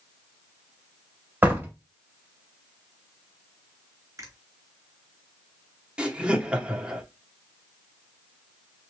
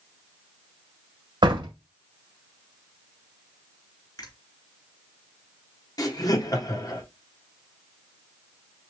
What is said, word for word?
(no speech)